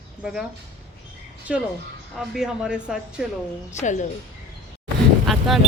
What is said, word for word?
बघा. चलो आप भी हमारे साथ चलो. चलो आता